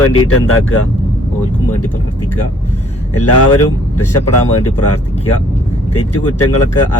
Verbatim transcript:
വേണ്ടിയിട്ട് എന്താക്കുക, ഓർക്കും വേണ്ടി പ്രാർത്ഥിക്കുക. എല്ലാവരും രക്ഷപ്പെടാൻ വേണ്ടി പ്രാർത്ഥിക്കുക. തെറ്റുകുറ്റങ്ങളൊക്കെ